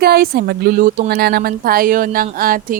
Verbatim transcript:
guys, ay magluluto nga na naman tayo ng ating